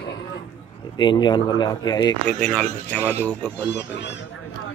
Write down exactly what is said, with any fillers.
तीन जानवर लेके आए, एक दे नाल बच्चा वा, दो गब्बन बकरियां।